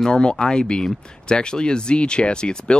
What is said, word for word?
normal I-beam. It's actually a Z chassis. It's built